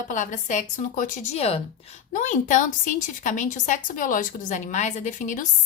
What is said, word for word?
a palavra sexo no cotidiano. No entanto, cientificamente, o sexo biológico dos animais é definido